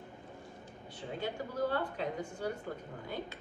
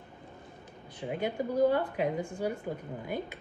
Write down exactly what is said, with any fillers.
Should I get the blue off? Okay, this is what it's looking like.